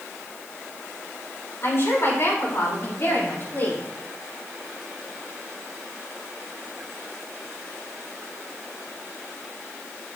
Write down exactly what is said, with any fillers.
I'm sure my grandpapa will be very much pleased.